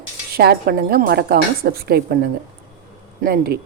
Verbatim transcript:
Share பண்ணுங்கள், மறக்காமல் subscribe பண்ணுங்கள். நன்றி.